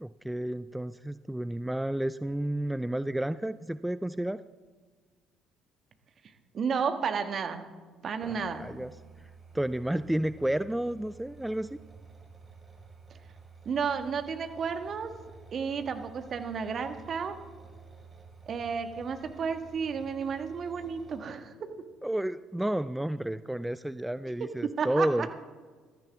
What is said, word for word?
Ok, entonces tu animal es un animal de granja que se puede considerar. No, para nada, para nada. Rayos. ¿Tu animal tiene cuernos? No sé, algo así. No, no tiene cuernos y tampoco está en una granja. Eh, ¿qué más te puedo decir? Mi animal es muy bonito. Oh, no, no, hombre, con eso ya me dices todo.